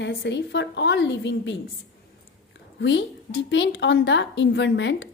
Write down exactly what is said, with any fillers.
necessary for all living beings. We depend on the environment